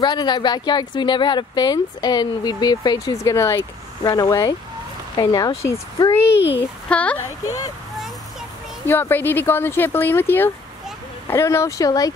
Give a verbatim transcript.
run in our backyard because we never had a fence and we'd be afraid she was gonna like run away. And now she's free, huh? You like it? You want Brady to go on the trampoline with you? Yeah. I don't know if she'll like